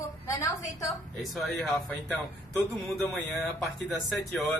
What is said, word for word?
Não é não, Vitor? É isso aí, Rafa. Então, todo mundo amanhã, a partir das sete horas,